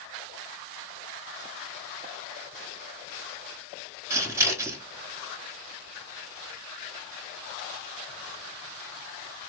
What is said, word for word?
(no speech)